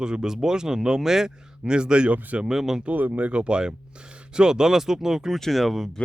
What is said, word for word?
дуже безбожно, але ми не здаємося. Ми монтуємо, ми копаємо. Все, до наступного включення.